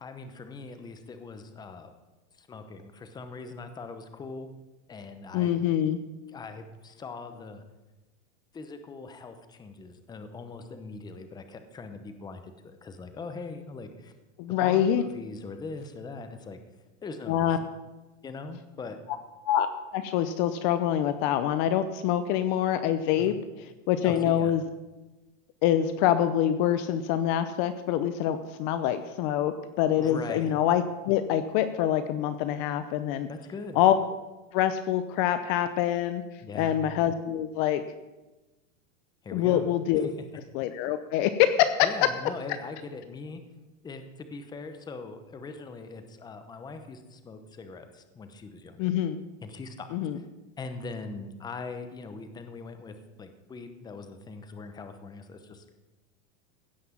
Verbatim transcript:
I mean, for me at least, it was, uh, smoking. For some reason, I thought it was cool, and I Mhm. I saw the physical health changes, uh, almost immediately, but I kept trying to be blinded to it 'cause, like, "Oh, hey," like, "the Bond Right? movies or this or that," and it's like, "There's no Yeah. reason," you know? But Actually still struggling with that one. I don't smoke anymore, I vape, Mhm. which I Okay, know yeah. is is probably worse in some aspects, but at least I don't smell like smoke, but it is you Right. know, I quit I quit for, like, a month and a half, and then That's good. all stressful crap happened, and Yeah. my husband was like Here we "We'll go. we'll deal with this later, okay?" Yeah, no, hey, I get it. Me, if to be fair so, originally, it's, uh my wife used to smoke cigarettes when she was younger, Mhm. and she stopped, Mhm. and then I you know, we then we went with, like, weed, that was the thing 'cause we're in California, so it's just